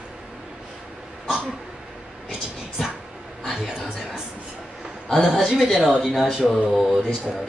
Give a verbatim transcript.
あ、いちにさん、ありがとうございます。あの初めてのディナーショーでしたので